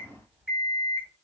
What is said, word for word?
(no speech)